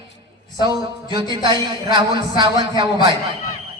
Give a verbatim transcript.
सौ ज्योतिताई राहुल सावंत ह्या उभा आहेत.